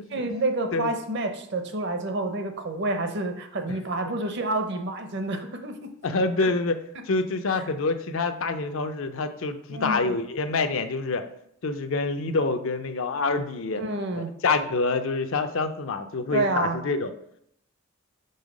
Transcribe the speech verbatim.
去那个 price match 的出来之后，那个口味还是很一般，还不如去奥迪买，真的。啊，对对对，就就像很多其他大型超市，它就主打有一些卖点，就是就是跟 Lidl 跟那个 Aldi 嗯价格就是相相似嘛，就会打出这种。